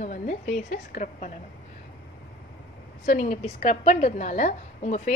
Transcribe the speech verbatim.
வந்து ஃபேஸை ஸ்க்ரப் பண்ணணும். ஸோ நீங்கள் இப்படி ஸ்க்ரப் பண்ணுறதுனால உங்கள் ஃபேஸ்